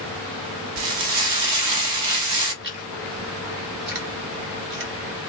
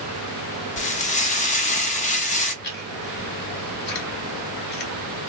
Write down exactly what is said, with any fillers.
(no speech)